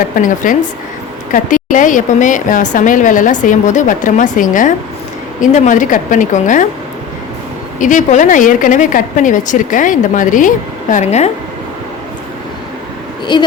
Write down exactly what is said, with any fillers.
Cut பண்ணுங்கள் friends. கத்தியில் எப்போவுமே சமையல் வேலைலாம் செய்யும்போது பத்திரமா செய்யுங்க. இந்த மாதிரி கட் பண்ணிக்கோங்க. இதே போல் நான் ஏற்கனவே கட் பண்ணி வச்சுருக்கேன். இந்த மாதிரி பாருங்கள். இது